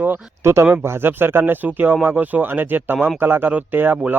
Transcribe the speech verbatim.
તો તમે ભાજપ સરકારને શું કહેવા માંગો છો અને જે તમામ કલાકારો ત્યાં બોલાવ